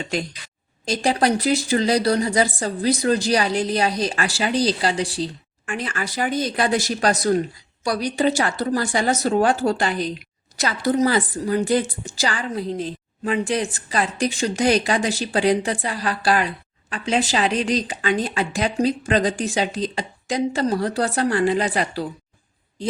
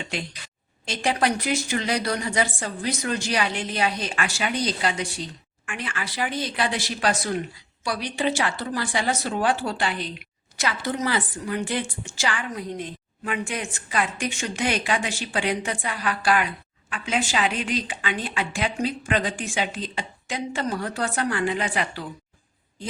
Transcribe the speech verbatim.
येत्या पंचवीस जुलै दोन हजार सव्वीस रोजी आलेली आहे आषाढी एकादशी आणि आषाढी एकादशीपासून पवित्र चातुर्मासाला सुरुवात होत आहे. चातुर्मास म्हणजेच चार महिने म्हणजेच कार्तिक शुद्ध एकादशीपर्यंतचा हा काळ आपल्या शारीरिक आणि आध्यात्मिक प्रगतीसाठी अत्यंत महत्त्वाचा मानला जातो.